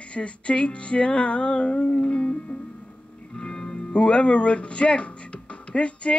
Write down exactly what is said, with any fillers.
is teaching. Whoever rejects his teaching